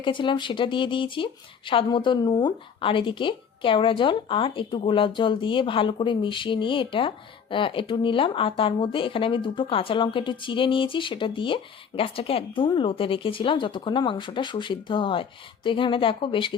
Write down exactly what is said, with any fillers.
রেখেছিলাম সেটা দিয়ে দিয়েছি, স্বাদ মতো নুন, আর এদিকে কেওড়া জল আর একটু গোলাপ জল দিয়ে ভালো করে মিশিয়ে নিয়ে এটা একটু নিলাম। আর তার মধ্যে এখানে আমি দুটো কাঁচা লঙ্কা একটু চিড়ে নিয়েছি, সেটা দিয়ে গ্যাসটাকে একদম লোতে রেখেছিলাম যতক্ষণ না মাংসটা সুসিদ্ধ হয়। তো এখানে দেখো বেশ